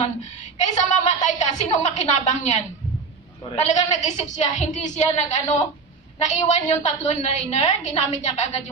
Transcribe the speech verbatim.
Kaysa mamatay ka, sinong makinabang yan? Correct. Talagang nag-isip siya, hindi siya nag-ano, naiwan yung tatlong liner, ginamit niya kaagad yung